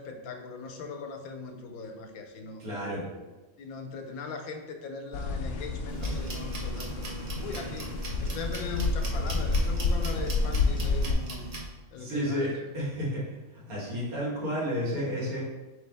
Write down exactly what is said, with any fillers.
espectáculo, no solo con hacer un buen truco de magia, sino, sino entretener a la gente, tenerla en engagement, ¿no? Uy, aquí estoy aprendiendo muchas palabras, no puedo hablar de Spanglish, ¿eh? Sí, sí. Así tal cual, ese, ese